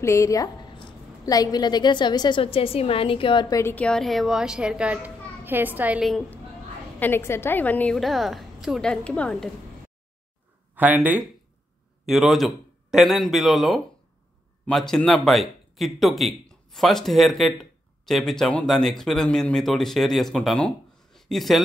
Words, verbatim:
Play area. Like వీళ్ళ దగ్గర services వచ్చేసి manicure, pedicure, hair wash, hair cut, hair styling and etcetera. ఇవన్నీ కూడా చూడడానికి బాగుంటుంది. హాయ్ అండి, ఈరోజు టెన్ అండ్ బిలోలో మా చిన్న అబ్బాయి కిట్టుకి ఫస్ట్ హెయిర్ కట్ చేయించాము. దాని ఎక్స్పీరియన్స్ నేను మీతోటి షేర్ చేసుకుంటాను. ఈ సెల్